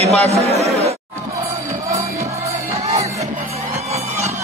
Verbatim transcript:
My